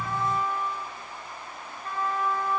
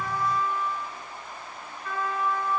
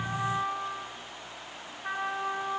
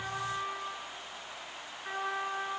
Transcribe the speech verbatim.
(no speech)